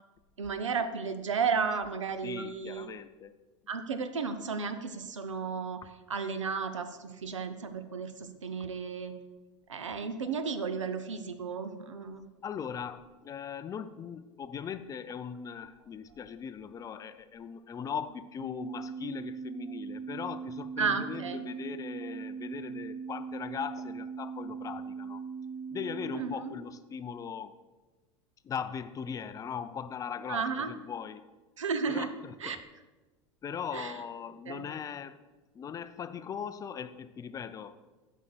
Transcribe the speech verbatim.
in maniera più leggera, Sì, magari chiaramente. anche perché non so neanche se sono allenata a sufficienza per poter sostenere. È impegnativo a livello fisico. Mm. Allora, eh, non- ovviamente è un, mi dispiace dirlo, però è, è un, è un hobby più maschile che femminile, però ti Ah, ok. sorprenderebbe vedere, vedere de- quante ragazze in realtà poi lo praticano. Devi avere un po' Mhm. quello stimolo da avventuriera, no? Un po' da Lara Croft se Ah. vuoi, però, però Ok. non è, non è faticoso e, e ti ripeto,